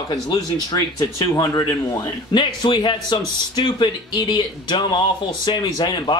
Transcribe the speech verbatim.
Falcons losing streak to two hundred and one. Next, we had some stupid, idiot, dumb, awful Sami Zayn and Bobby